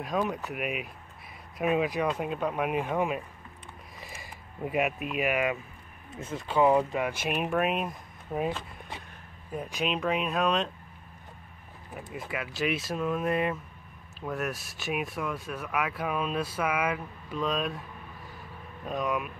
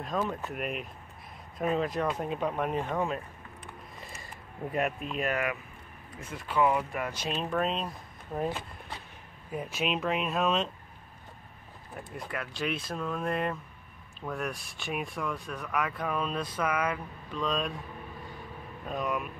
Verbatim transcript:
Helmet today. Tell me what y'all think about my new helmet. We got the uh, this is called uh, Chainbrain, right? Yeah, Chainbrain helmet. It's got Jason on there with his chainsaw. It says icon on this side, blood. Um,